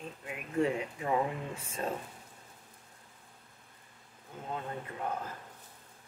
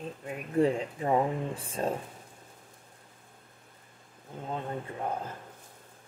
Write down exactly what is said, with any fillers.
ain't very good at drawing, so I want to draw.